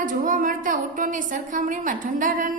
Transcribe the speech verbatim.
જોવા મળતા ઊંટોની સરખામણીમાં ઠંડા રણના